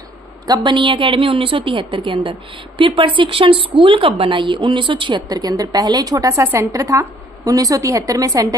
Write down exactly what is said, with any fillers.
कब बनी है एकेडमी? उन्नीस सौ तिहत्तर के अंदर। फिर प्रशिक्षण स्कूल कब बना? ये उन्नीस सौ छिहत्तर के अंदर। पहले छोटा सा सेंटर था, उन्नीस सौ तिहत्तर में सेंटर